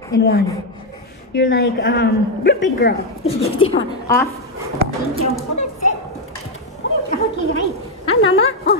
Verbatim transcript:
in one. You're like, um, real big girl. Off. Thank you. Oh, that's it. Okay, right. Hi, Mama. Oh,